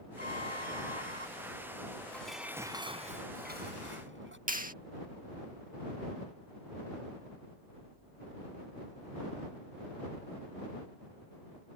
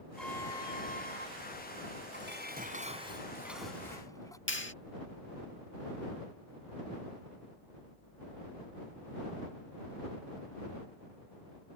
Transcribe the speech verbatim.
(no speech)